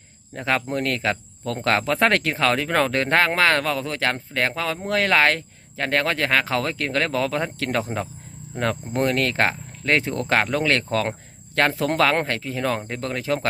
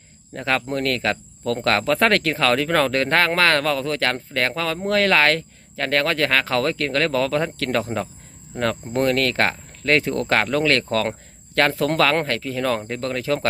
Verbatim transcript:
นะครับมื้อนี้กับผมกับพอถ้าได้กินข้าวที่พี่น้องเดินทางมาว่ากับอาจารย์แดงว่าเมื่อยหลายอาจารย์แดงว่าจะหาข้าวไว้กินก็เลยบอกว่าพอท่านกินดอกดอกนะมื้อนี้กะเลยถือโอกาสลงเลขของอาจารย์สมหวังให้พี่น้องได้เบิ่งได้ชมกัน